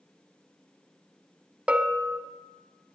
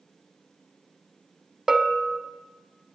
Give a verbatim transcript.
(no speech)